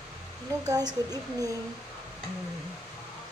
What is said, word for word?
Hello guys, good evening. Mm.